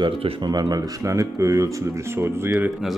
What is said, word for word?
Toshma marmarlar ishlanib, yo'l ustida bir so'ydiz yeri